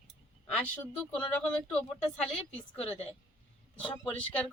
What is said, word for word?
আর শুধু কোনো রকম একটু ওপরটা ছালিয়ে পিস করে দেয়, সব পরিষ্কার